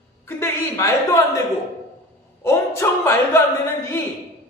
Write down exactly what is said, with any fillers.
근데 이 말도 안 되고 엄청 말도 안 되는 이